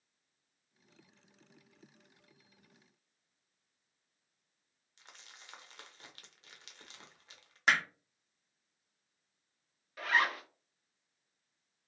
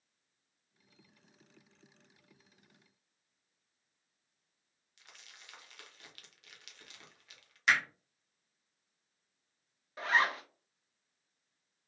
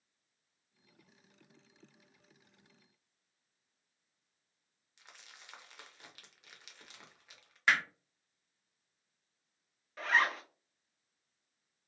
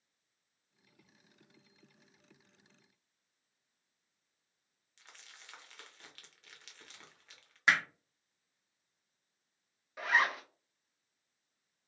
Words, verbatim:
(no speech)